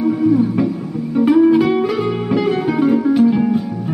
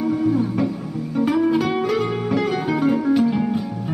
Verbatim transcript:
(no speech)